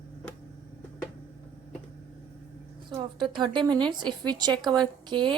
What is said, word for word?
So after thirty minutes, if we check our cake,